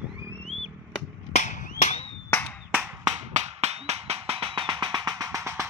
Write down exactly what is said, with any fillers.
(no speech)